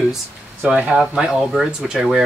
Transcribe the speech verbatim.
So I have my Allbirds, which I wear